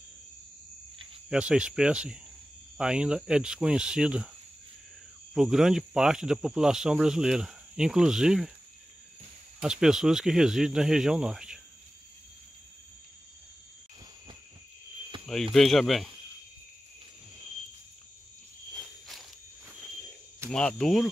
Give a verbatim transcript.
Essa espécie ainda é desconhecida por grande parte da população brasileira, inclusive as pessoas que residem na região norte. Aí veja bem, maduro,